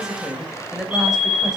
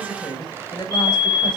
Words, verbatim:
And at last request